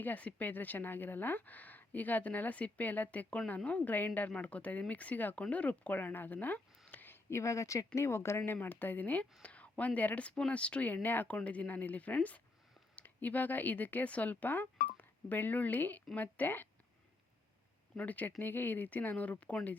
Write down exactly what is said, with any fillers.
ಈಗ ಸಿಪ್ಪೆ ಇದ್ದರೆ ಚೆನ್ನಾಗಿರಲ್ಲ. ಈಗ ಅದನ್ನೆಲ್ಲ ಸಿಪ್ಪೆ ಎಲ್ಲ ತೆಕ್ಕೊಂಡು ನಾನು ಗ್ರೈಂಡರ್ ಮಾಡ್ಕೊತಾ ಇದ್ದೀನಿ, ಮಿಕ್ಸಿಗೆ ಹಾಕ್ಕೊಂಡು ರುಬ್ಕೊಳ್ಳೋಣ ಅದನ್ನು. ಇವಾಗ ಚಟ್ನಿ ಒಗ್ಗರಣೆ ಮಾಡ್ತಾಯಿದ್ದೀನಿ. ಒಂದು ಎರಡು ಸ್ಪೂನಷ್ಟು ಎಣ್ಣೆ ಹಾಕ್ಕೊಂಡಿದ್ದೀನಿ ನಾನಿಲ್ಲಿ ಫ್ರೆಂಡ್ಸ್. ಇವಾಗ ಇದಕ್ಕೆ ಸ್ವಲ್ಪ ಬೆಳ್ಳುಳ್ಳಿ ಮತ್ತು ನೋಡಿ ಚಟ್ನಿಗೆ ಈ ರೀತಿ ನಾನು ರುಬ್ಕೊಂಡಿದ್ದೀನಿ.